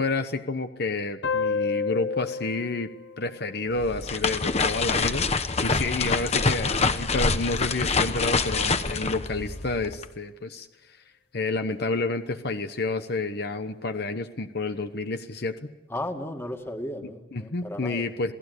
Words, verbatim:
era así como que mi grupo así preferido, así de, de toda la vida. Y sí, y ahora sí que, ahorita no sé si estoy enterado, pero el vocalista, este, pues, eh, lamentablemente falleció hace ya un par de años, como por el dos mil diecisiete. Ah, no, no lo sabía, no, no, para nada. Y pues